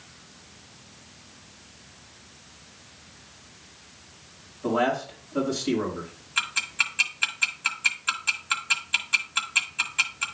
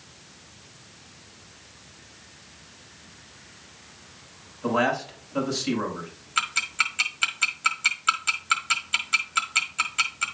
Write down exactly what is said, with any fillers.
The last of the Sea Rovers.